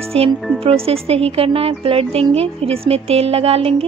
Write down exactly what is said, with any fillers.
Same process से ही करना है। पलट देंगे, फिर इसमें तेल लगा लेंगे।